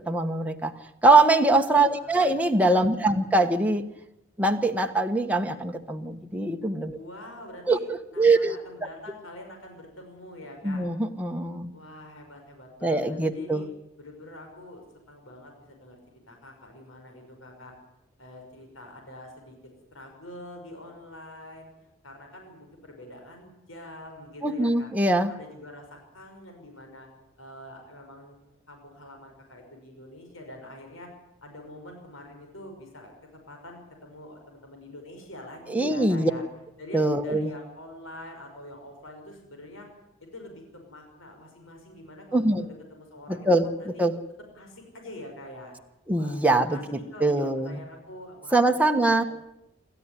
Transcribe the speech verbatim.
Ketemu ama mereka. Kalau ama yang di Australia ini dalam rangka, jadi nanti Natal ini kami akan ketemu. Jadi itu bener-bener Wow, berarti Natal yang akan datang kalian akan bertemu ya, Kak? Mmm, mhm. Wah, hebat hebat Kayak banget sih gitu. ini, bener-bener aku senang banget bisa denger cerita Kakak, di mana itu Kakak, eee, cerita ada sedikit struggle di online, karena kan mungkin perbedaan jam gitu ya, Mhm, Kak. iya. Ada juga rasa kangen di mana, eee, memang kampung halaman Kakak itu di Indonesia dan akhirnya ada momen kemarin itu bisa kesempatan ketemu teman-teman di Indonesia lagi ya, Kak, Iya, ya. Jadi dari betul. yang online atau yang offline itu sebenarnya itu lebih ke makna masing-masing, di mana Mhm, kalaupun udah ketemu sama orang itu betul kan berarti betul. tetap asik aja ya, Kak, ya. Wah, Iya, terima kasih nih, begitu. Kak, udah jawab pertanyaan aku, makasih Sama-sama. banget.